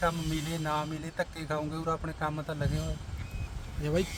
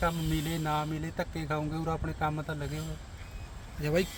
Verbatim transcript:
ਕੰਮ ਮਿਲੇ ਨਾ ਮਿਲੇ ਧੱਕੇ ਖਾਓਗੇ। ਉਰ ਆਪਣੇ ਕੰਮ ਤਾਂ ਲੱਗੇ ਹੋਏ ਜੇ ਬਾਈ